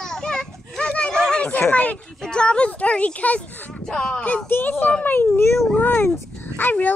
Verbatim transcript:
I don't want to get my pajamas dirty because these are my new ones. I really